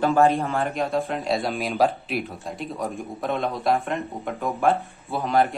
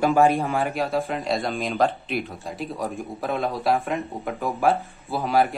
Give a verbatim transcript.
Bottom बार ही हमारा क्या होता है friend, as a main bar treat होता है, ठीक है। और जो ऊपर वाला होता है फ्रेंड, ऊपर टॉप बार, वो हमारा